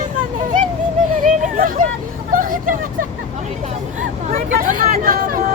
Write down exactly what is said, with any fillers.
Hindi na narinig ako. Bakit na nasa? Bakit na nasa?